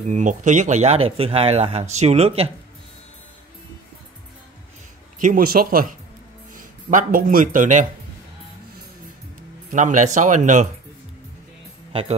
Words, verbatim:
Một thứ nhất là giá đẹp, thứ hai là hàng siêu lướt nha. Thiếu môi xốp thôi. Bát bốn mươi tờ neo năm không sáu N.